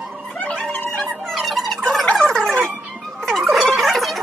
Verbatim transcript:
(no speech)